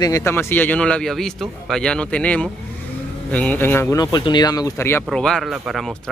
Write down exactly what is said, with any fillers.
En esta masilla yo no la había visto, allá no tenemos. En, en alguna oportunidad me gustaría probarla para mostrar